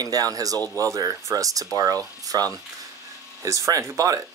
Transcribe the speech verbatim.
down his old welder for us to borrow from his friend who bought it.